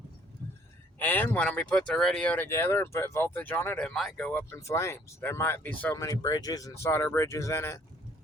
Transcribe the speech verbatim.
And when we put the radio together and put voltage on it, it might go up in flames. There might be so many bridges and solder bridges in it